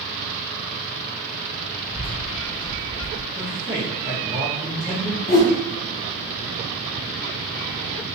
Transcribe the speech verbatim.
The fate had not intended.